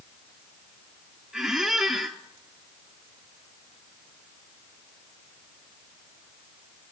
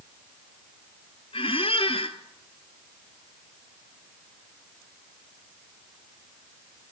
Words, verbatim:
(no speech)